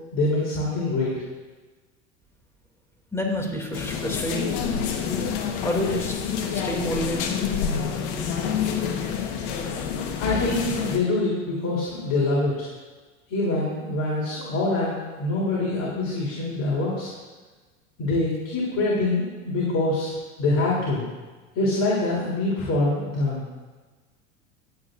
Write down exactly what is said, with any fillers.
they make something great. That must be fr- frustrating. How do they stay motivated? I think they do it because they love it. Even when it's hard and nobody appreciates their works, they keep creating because they have to. It's like a need for them.